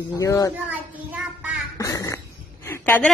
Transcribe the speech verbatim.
Lanjut. Kagak